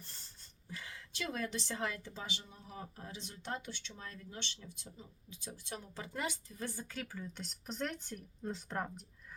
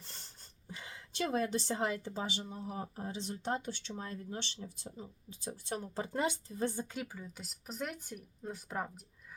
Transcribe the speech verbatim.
Чи ви досягаєте бажаного результату, що має відношення в цьому, ну, в цьому партнерстві, ви закріплюєтесь в позиції, насправді.